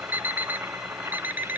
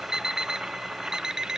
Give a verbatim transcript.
(no speech)